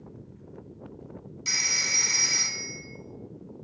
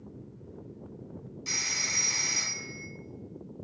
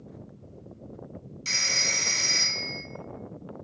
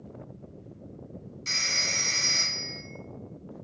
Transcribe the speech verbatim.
(no speech)